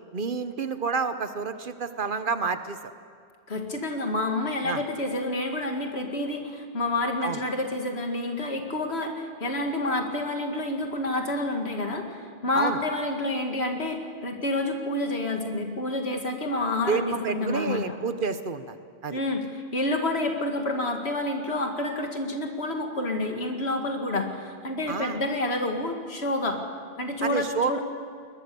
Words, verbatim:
నీ ఇంటిని కూడా ఒక సురక్షిత స్థలంగా మార్చేసావు. ఖచ్చితంగా మా అమ్మ ఎలాగైతే చేసేదో నేను కూడా అన్ని ప్రతిదీ మా వారికి నచ్చినట్టుగా చేసేదాన్ని. ఇంకా ఎక్కువగా ఎలా అంటే మా అత్తయ్య వాళ్ళ ఇంట్లో ఇంకా కొన్ని ఆచారాలు ఉంటాయి కదా. మా అత్తయ్య వాళ్ళ ఇంట్లో ఏంటి అంటే ప్రతిరోజు పూజ చేయాల్సిందే. పూజ చేశాకే మా ఆహారం పూజ చేస్తూ ఉండాలి. హ్మ్. ఇల్లు కూడా ఎప్పటికప్పుడు మా అత్తయ్య వాళ్ళ ఇంట్లో అక్కడక్కడ చిన్న చిన్న పూల మొక్కలుండేయి. ఇంటి లోపల కూడా. అంటే పెద్దగా ఎదగవు. షోగా అంటే చూడ చూ